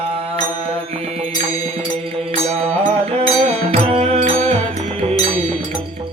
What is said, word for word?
લાગે.